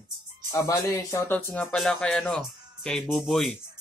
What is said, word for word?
Ah, bali, shoutouts nga pala kay ano, kay Buboy.